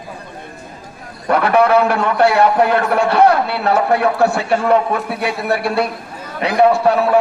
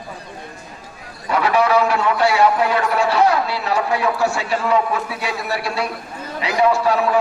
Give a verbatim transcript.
ఒకటో రౌండ్ నూట యాభై అడుగుల దూరాన్ని నలభై ఒక్క సెకండ్ లో పూర్తి చేయడం జరిగింది. రెండవ స్థానంలో